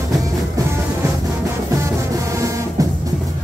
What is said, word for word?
(no speech)